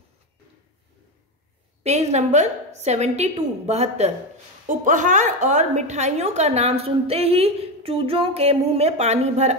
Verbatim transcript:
Page number seventy two बहत्तर। उपहार और मिठाइयों का नाम सुनते ही चूजों के मुंह में पानी भर